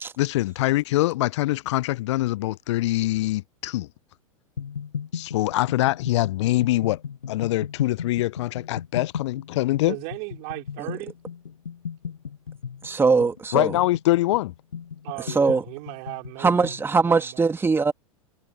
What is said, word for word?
listen, Tyreek Hill, by the time his contract is done, is about thirty-two. So after that, he had maybe, what, another two to three year contract at best coming coming to him? Is any like thirty? So, so right now he's thirty-one. Uh, so yeah, he might have how much? How much did he? Uh,